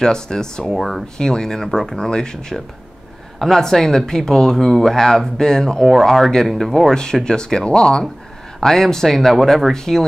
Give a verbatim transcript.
justice or healing in a broken relationship. I'm not saying that people who have been or are getting divorced should just get along. I am saying that whatever healing